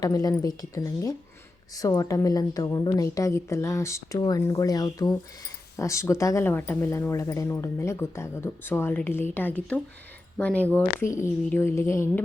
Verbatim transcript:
Watermelon ಬೇಕಿತ್ತು ನನಗೆ. So watermelon ತೊಗೊಂಡು ನೈಟಾಗಿತ್ತಲ್ಲ, ಅಷ್ಟು ಹಣ್ಣುಗಳು ಯಾವುದು ಅಷ್ಟು ಗೊತ್ತಾಗಲ್ಲ, ವಾಟರ್ಮಿಲನ್ ಒಳಗಡೆ ನೋಡಿದ್ಮೇಲೆ ಗೊತ್ತಾಗೋದು. ಸೊ ಆಲ್ರೆಡಿ ಲೇಟ್ ಆಗಿತ್ತು, ಮನೆಗೆ ಹೊರಟ್ವಿ. ಈ ವಿಡಿಯೋ ಇಲ್ಲಿಗೆ ಎಂಡ್